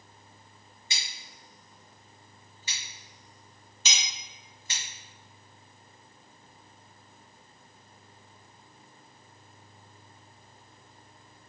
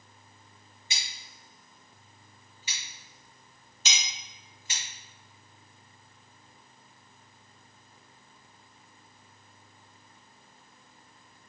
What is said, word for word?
(no speech)